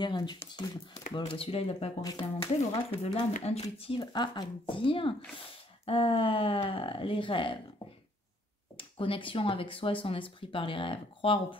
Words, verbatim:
Intuitive. Bon, celui-là, il n'a pas encore été inventé. L'oracle de l'âme intuitive a à le dire. Euh, les rêves. Connexion avec soi et son esprit par les rêves. Croire au